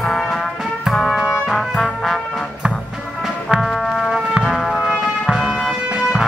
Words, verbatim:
(no speech)